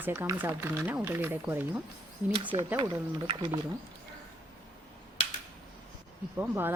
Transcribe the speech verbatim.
சேர்க்காமல் சாப்பிட்டீங்கன்னா உடல் எடை குறையும். இனிப்பு சேர்த்தா உடல் எடை கூடிரும். இப்போ பாதாம்